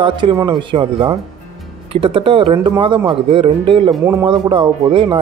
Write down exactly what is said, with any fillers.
ஆச்சரியமான விஷயம் அதுதான். கிட்டத்தட்ட ரெண்டு மாதம் ஆகுது, ரெண்டு இல்லை மூணு மாதம் கூட ஆக போகுது நான்